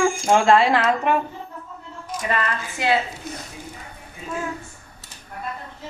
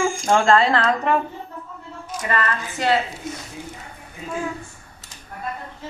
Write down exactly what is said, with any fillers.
No, dai un altro. Grazie.